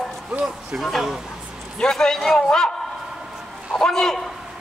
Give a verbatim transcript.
優勢に音はここに